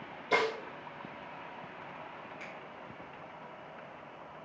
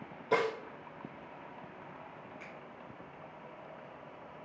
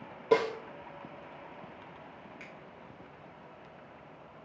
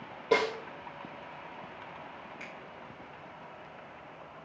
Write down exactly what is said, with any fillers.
(no speech)